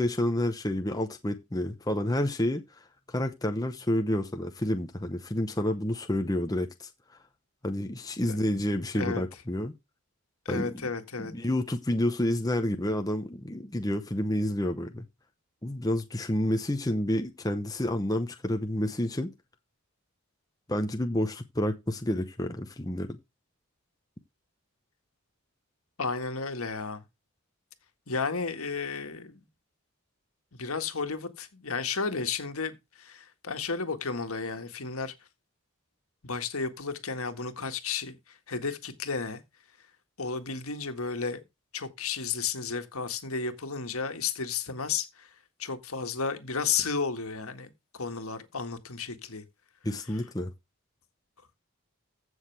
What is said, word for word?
yaşanan her şeyi, bir alt metni falan her şeyi karakterler söylüyor sana filmde. Hani film sana bunu söylüyor direkt. Hani hiç izleyiciye bir şey Evet. bırakmıyor. Hani Evet, evet, evet. YouTube videosu izler gibi adam gidiyor filmi izliyor böyle. Biraz düşünmesi için bir kendisi anlam çıkarabilmesi için bence bir boşluk bırakması gerekiyor yani filmlerin. Aynen öyle ya. Yani e, biraz Hollywood, yani şöyle şimdi ben şöyle bakıyorum olaya, yani filmler başta yapılırken ya bunu kaç kişi, hedef kitle ne, olabildiğince böyle çok kişi izlesin, zevk alsın diye yapılınca ister istemez çok fazla biraz sığ oluyor yani konular, anlatım şekli. Kesinlikle.